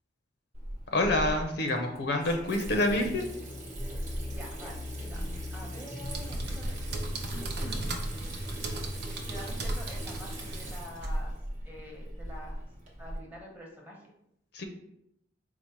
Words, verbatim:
Hola, sigamos jugando el quiz de la Biblia. Ya, vale, sigamos. A ver, vamos a ver. Quedamos eso en la parte de las, eh, de las adivinar el personaje. Sí,